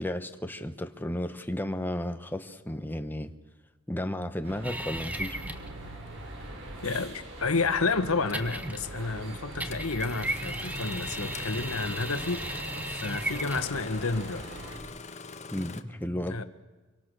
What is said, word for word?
ليه عايز تخش انتربرنور في جامعة خاص يعني جامعة في دماغك ولا مفيش؟ يعني هي احلام طبعا، انا بس انا مخطط لاي جامعه في بريطانيا، بس لو اتكلمنا عن هدفي ففي جامعه اسمها اندنبرا. مم، حلو أوي.